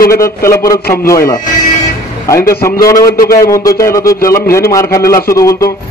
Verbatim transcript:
त्याला परत समजवायला आणि ते समजावण्यामध्ये तो काय म्हणतो, त्याला तो जलम ज्याने मार खाल्लेला असतो तो बोलतो